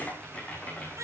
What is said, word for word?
(no speech)